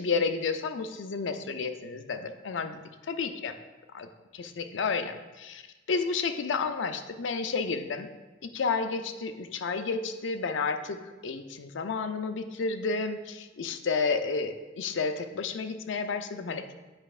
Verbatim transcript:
bir yere gidiyorsam bu sizin mesuliyetinizdedir. Onlar dedi ki tabii ki. A kesinlikle öyle. Biz bu şekilde anlaştık. Ben işe girdim. iki ay geçti, üç ay geçti. Ben artık eğitim zamanımı bitirdim. İşte, eee, işlere tek başıma gitmeye başladım. Hani